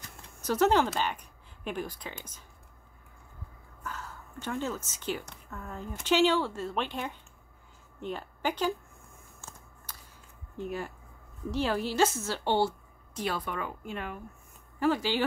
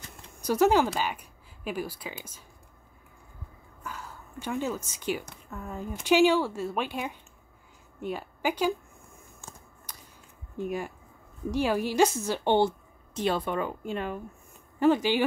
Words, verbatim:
So it's nothing on the back. Maybe it was curious. John Day looks cute. Uh, you have Chanyo with his white hair. You got Baekhyun. You got Dio. This is an old Dio photo, you know. And look, there you go.